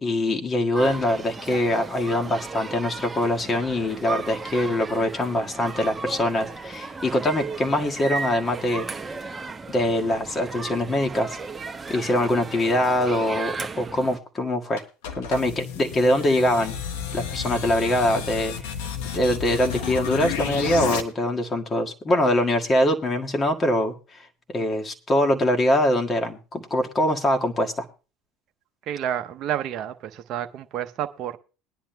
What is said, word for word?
y, y ayudan, la verdad es que a- ayudan bastante a nuestra población y la verdad es que lo aprovechan bastante las personas. Y contame, ¿qué más hicieron además de, de las atenciones médicas? ¿Hicieron alguna actividad o, o cómo, cómo fue? Contame, ¿que, de, que de dónde llegaban las personas de la brigada? ¿De, de, de, eran de aquí de Honduras la mayoría o de dónde son todos? Bueno, de la Universidad de Duke me había mencionado, pero eh, todos los de la brigada, ¿de dónde eran? ¿Cómo, cómo- cómo estaba compuesta? Ok, la, la brigada pues estaba compuesta por